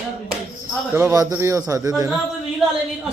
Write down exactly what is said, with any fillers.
ਚਲੋ ਵੱਧ ਵੀ ਹੋ ਸਕਦੇ ਦਿਨ।